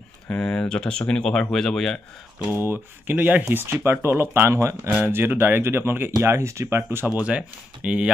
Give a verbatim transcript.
যথেষ্টখিনি কভাৰ হৈ যাব ইয়াৰ তো কিন্তু ইয়াৰ হিষ্ট্ৰী পাৰ্টটো অলপ টান হয় যেহেতু ডাইৰেক্ট যদি আপোনালোকে ইয়াৰ হিষ্ট্ৰী পাৰ্টটো চাব যায়